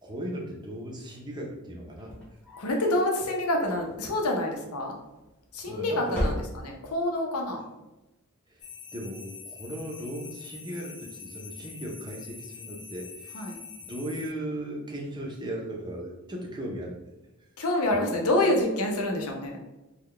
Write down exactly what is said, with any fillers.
こういうのって動物心理学っていうのかな。これって動物心理学なん、そうじゃないですか。心理学なんですかね。行動かな。でもこの動物心理学としてその心理を解析するのって、はい、どういう検証してやるのかちょっと興味あるんで。興味ありますね。どういう実験するんでしょうね。